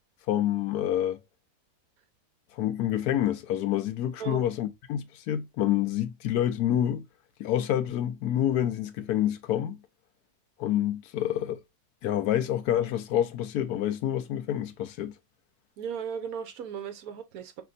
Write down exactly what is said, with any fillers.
vom, äh, vom im Gefängnis. Also man sieht wirklich nur, was im Gefängnis passiert. Man sieht die Leute nur, die außerhalb sind, nur wenn sie ins Gefängnis kommen. Und äh, ja, man weiß auch gar nicht, was draußen passiert. Man weiß nur, was im Gefängnis passiert. Ja, ja, genau, stimmt. Man weiß überhaupt nichts.